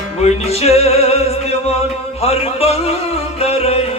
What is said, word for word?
وين شاز ديوان حربان دري